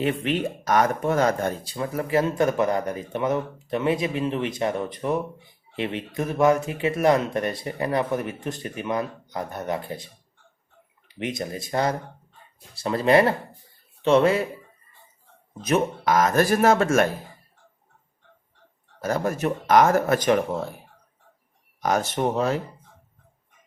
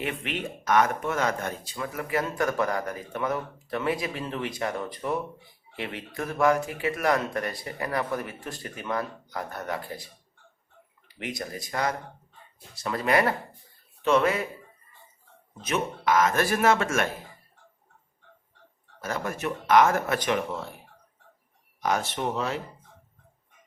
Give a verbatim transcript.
A we are પર આધારિત છે, મતલબ કે અંતર પર આધારિત. તમારો તમે જે બિંદુ વિચારો છો એ વિદ્યુત ભારથી કેટલા અંતરે છે એના પર વિદ્યુત સ્થિતિમાન આધાર રાખે છે. વી ચલે છે આર. સમજ में आए ना? तो હવે જો આર જ ના બદલાય, બરાબર, જો આર અચળ હોય, આર શું હોય?